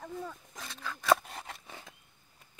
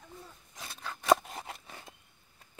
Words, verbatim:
Ama